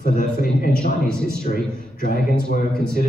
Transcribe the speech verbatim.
For the, for in, in Chinese history, dragons were considered